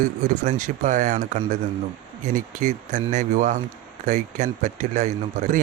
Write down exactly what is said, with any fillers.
ഒരു ഫ്രണ്ട്ഷിപ്പായാണ് കണ്ടതെന്നും എനിക്ക് തന്നെ വിവാഹം കഴിക്കാൻ പറ്റില്ല എന്നും പറയും.